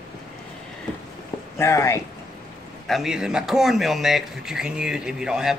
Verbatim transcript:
Alright, I'm using my cornmeal mix, which you can use if you don't have